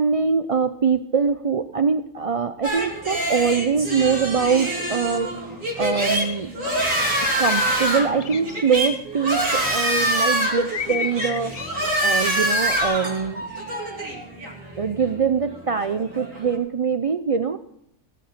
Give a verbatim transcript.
understanding uh, people who, I mean, uh, I think it's not always more about uh, um, comfortable. I think slow speech uh, might give them the, uh, you know, um, uh, give them the time to think, maybe, you know.